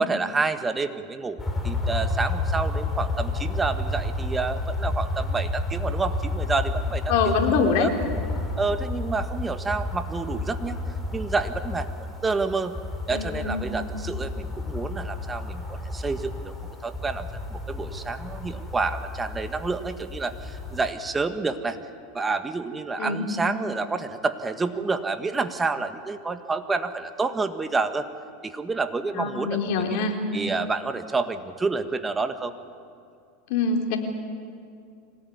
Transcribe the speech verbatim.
Có thể là hai giờ đêm mình mới ngủ, thì, ờ, sáng hôm sau đến khoảng tầm chín giờ mình dậy thì, ờ, vẫn là khoảng tầm bảy tám tiếng mà, đúng không? chín mười giờ thì vẫn bảy tám Ờ, tiếng vẫn đủ ngủ đấy. nữa. Ờ, thế nhưng mà không hiểu sao, mặc dù đủ giấc nhá, nhưng dậy vẫn mệt, vẫn tơ lơ mơ. Đấy, cho nên là bây giờ thực sự ấy, mình cũng muốn là làm sao mình có thể xây dựng được một cái thói quen làm sao một cái buổi sáng nó hiệu quả và tràn đầy năng lượng ấy, kiểu như là, dậy sớm được này, và ví dụ như là ăn Ừm. sáng rồi là có thể là tập thể dục cũng được, à, miễn làm sao là những cái thói thói quen nó phải là tốt hơn bây giờ cơ. Thì không biết là với cái Ờ, mong muốn này mình của hiểu mình ấy, nha. thì, à, bạn có thể cho mình một chút lời khuyên nào đó được không? Ừm,